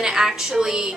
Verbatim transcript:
and actually